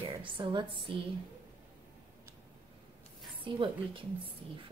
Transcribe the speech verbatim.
here. So let's see, see what we can see